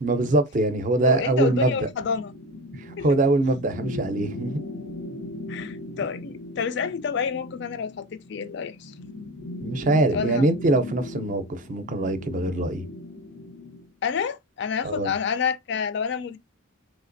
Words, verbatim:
ما بالظبط يعني هو ده انت اول والدنيا مبدأ. والحضانة. هو ده اول مبدأ همشي عليه. طيب طب اسألني، طب اي موقف انا لو اتحطيت فيه ايه اللي هيحصل؟ مش عارف يعني، وانا انت لو في نفس الموقف ممكن رأيك يبقى غير رأيي. انا انا هاخد اه. انا انا ك... لو انا